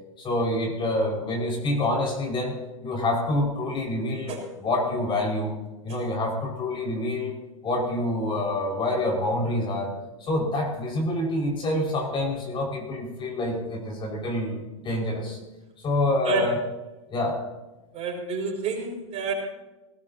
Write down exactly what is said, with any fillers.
So it uh, when you speak honestly, then you have to truly reveal what you value. You know, you have to truly reveal what you uh, where your boundaries are. So that visibility itself, sometimes, you know, people feel like it is a little dangerous. So uh, But yeah. but do you think that